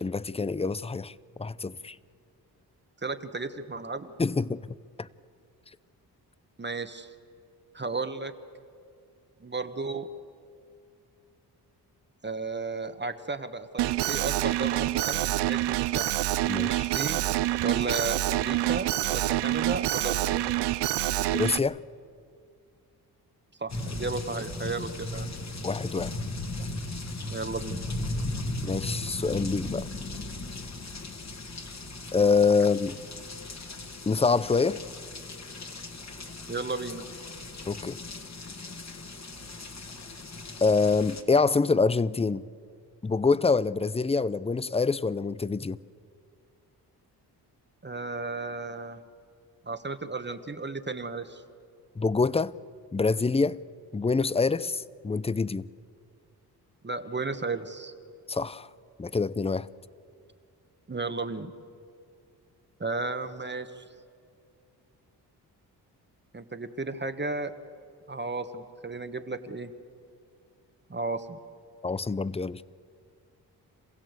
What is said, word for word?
الفاتيكان إجابة صحيحة، واحد صفر. قلت لك انت جيت لي في ملعبي. ماشي، هقول لك برضو آه عكسها بقى. طيب ايه اكبر دولة مساحة في الولايات المتحدة؟ الصين ولا امريكا ولا كندا ولا استراليا؟ روسيا. صح، اجابة صحيحة. يلا كده واحد واحد. يلا بينا. ماشي، السؤال ليك بقى. آم، نصعب شوية. يلا بينا. اوكي. آم، ايه عاصمة الأرجنتين؟ بوجوتا ولا برازيليا ولا بوينوس آيرس ولا مونتفيديو؟ آه عاصمة الأرجنتين قول لي تاني معلش. بوجوتا، برازيليا، بوينوس آيرس، مونتفيديو. لا، بوينس ايرس. صح، ده كده اتنين واحد. يلا بينا. آه ماشي، انت جبت لي حاجة عواصم، خلينا اجيب لك ايه عواصم. عواصم برضو، يلا.